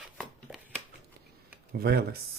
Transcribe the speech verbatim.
Велес.